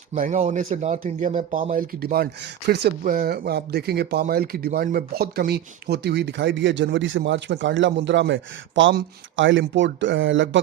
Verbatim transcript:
महंगा होने से नॉर्थ इंडिया में पाम ऑयल की डिमांड फिर से आप देखेंगे पाम ऑयल की डिमांड में बहुत कमी होती हुई दिखाई दी है। जनवरी से मार्च में कांडला मुंद्रा में पाम ऑयल इंपोर्ट लगभग